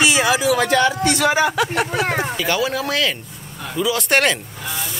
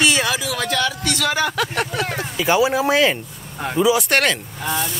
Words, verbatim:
Aduh, macam artis suara. Eh, kawan ramai kan? Duduk hostel kan?